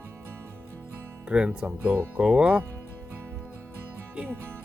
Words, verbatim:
Kręcam dookoła i